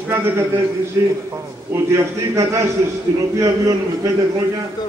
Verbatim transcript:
Κάθε κατεύθυνση ότι αυτή η κατάσταση την οποία βιώνουμε πέντε χρόνια